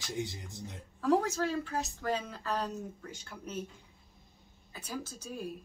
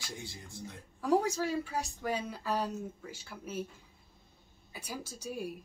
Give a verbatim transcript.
makes it easier, doesn't it? I'm always really impressed when um, British company attempt to do